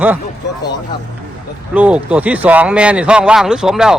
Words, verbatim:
ลูกตัวสองครับลูกตัวที่สองแม่นี่ท้องว่างหรือสมแล้ว